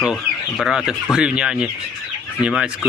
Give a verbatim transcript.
брати в порівнянні з німецькою